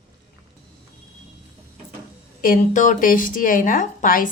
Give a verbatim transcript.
ఎంతో టేస్టీ అయిన పాయసం